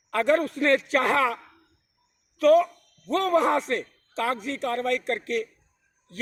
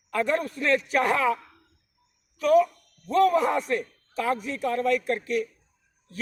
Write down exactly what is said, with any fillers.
अगर उसने चाहा तो वो वहाँ से कागजी कार्रवाई करके